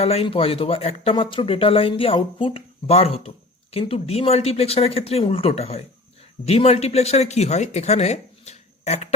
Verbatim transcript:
Line পাওয়া যেত বা একটা মাত্র ডেটা লাইন দিয়ে আউটপুট বার হতো, কিন্তু ডিমাল্টিপ্লেক্সারের ক্ষেত্রে উল্টোটা হয়। ডিমাল্টিপ্লেক্সারে কি হয়, এখানে একটা